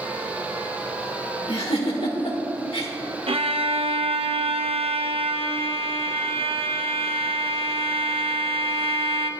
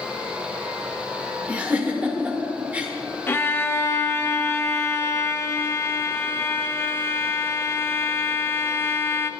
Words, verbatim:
(no speech)